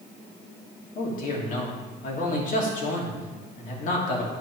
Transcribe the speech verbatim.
Oh dear no, I've only just joined and have not got a